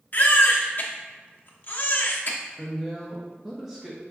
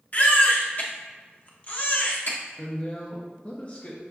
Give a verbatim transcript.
And now let us get